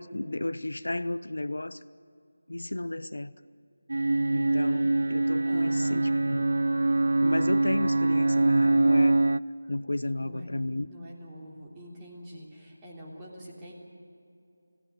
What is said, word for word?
hoje está em outro negócio, e se não der certo? Então, eu tô com esse sentimento. Mas eu tenho experiência na área, não é uma coisa Não nova é, para mim. não é novo, entendi. É, não, quando se tem